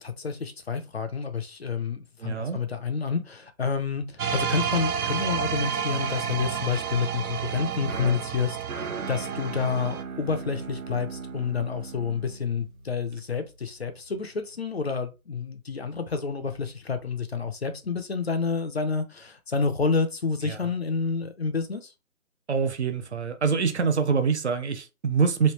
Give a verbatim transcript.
tatsächlich zwei Fragen, aber ich, ähm, fange erst mal Ja. mit der einen an. Ähm, also könnte man könnte man argumentieren, dass wenn du jetzt zum Beispiel mit 'nem Konkurrenten kommunizierst, dass du da oberflächlich bleibst, um dann auch so 'n bisschen da selbst dich selbst zu beschützen oder, hm, die andere Person oberflächlich bleibt, um sich dann auch selbst 'n bisschen seine seine seine Rolle zu Ja. sichern in im Business? Auf jeden Fall. Also, ich kann das auch über mich sagen. Ich muss mich